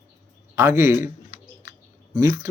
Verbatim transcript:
আগে মিত্র